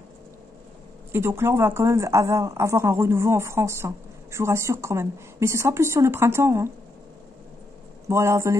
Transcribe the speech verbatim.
Et donc là, on va quand même avoir, avoir un renouveau en France. Hein. Je vous rassure quand même. Mais ce sera plus sur le printemps. Hein. Bon, alors, vous allez